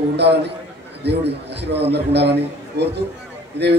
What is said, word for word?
ఉండాలని దేవుడి ఆశీర్వాదం అందరికీ ఉండాలని కోరుతూ ఇదే